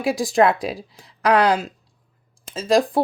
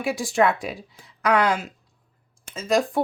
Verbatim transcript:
get distracted. Um, the